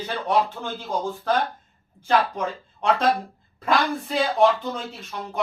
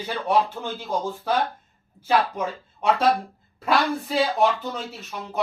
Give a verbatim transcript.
দেশের অর্থনৈতিক অবস্থা চাপ পড়ে, অর্থাৎ ফ্রান্সে অর্থনৈতিক সংকট